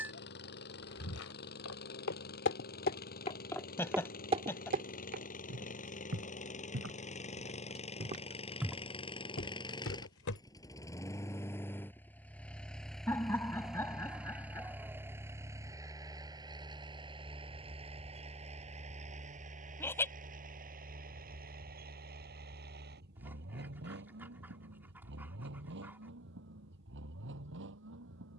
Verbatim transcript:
(no speech)